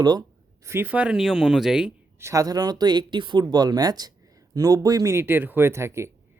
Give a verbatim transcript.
হলো ফিফার নিয়ম অনুযায়ী সাধারণত একটি ফুটবল ম্যাচ নব্বই মিনিটের হয়ে থাকে।